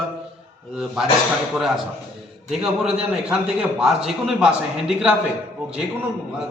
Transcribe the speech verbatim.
বাইরে করে আসা। দেখা পরে যেন এখান থেকে বাস যে কোনো বাসে হ্যান্ডিক্রাফ্টে ও যে কোনো